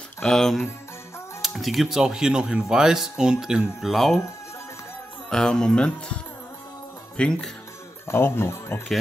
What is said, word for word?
Ähm, die gibt es auch hier noch in weiß und in blau. Äh, Moment. Pink auch noch, okay.